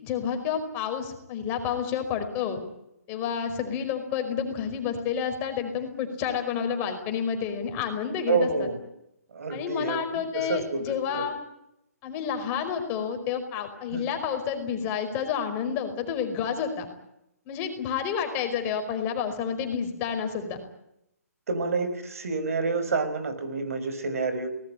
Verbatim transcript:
जेव्हा केव्हा पाऊस पहिला पाऊस जेव्हा पडतो, तेव्हा सगळी लोकं एकदम घरी बसलेले असतात, एकदम कुटचाडा बनवला बाल्कनीमध्ये आणि आनंद हो, घेत असतात. हो. आणि अगदी, मला अगदी. आठवतंय तसंच होतं जेव्हा तिथं. आम्ही लहान होतो, तेव्हा पाव पहिल्या पावसात भिजायचा जो आनंद होता, तो वेगळाच होता. म्हणजे एक भारी वाटायचं तेव्हा पहिल्या पावसामध्ये भिजताना सुद्धा. तर मला एक सिनेरिओ सांगा ना तुम्ही म्हणजे सिनेरिओ?